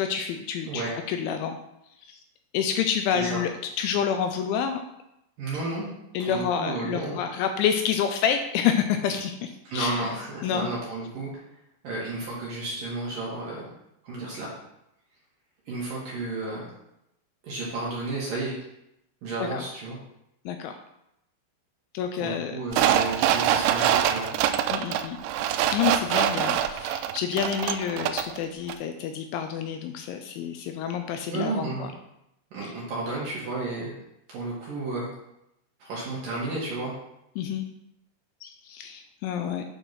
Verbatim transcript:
toi tu fais tu, tu ouais. vas que de l'avant. Est-ce que tu vas le, toujours leur en vouloir? Non, non. Et leur, euh, leur non. rappeler ce qu'ils ont fait? Non, non, non. non, pour le coup, euh, une fois que justement, genre, euh, comment dire cela? Une fois que euh, j'ai pardonné, ça y est, j'avance, tu vois. D'accord. Donc, euh... coup, euh, non, c'est bien. J'ai bien aimé le, ce que tu as dit, tu as dit pardonner, donc ça, c'est, c'est vraiment passer de l'avant, mmh, quoi. On pardonne, tu vois, et pour le coup, euh, franchement, terminé, tu vois. Mmh. Ah ouais.